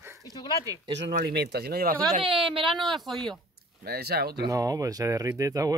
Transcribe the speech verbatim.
¿Y chocolate? Eso no alimenta, si no lleva azúcar... El chocolate en verano es jodido. Esa otra. No, pues se derrite, está bueno.